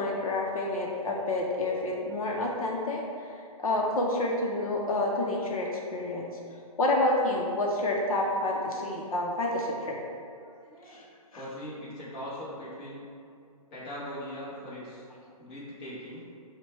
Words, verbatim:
mind roughing it a bit if it's more authentic, uh, closer to no, uh, to nature experience. What about you? What's your top fantasy um fantasy trip? For me, it's a toss up between Patagonia for its breathtaking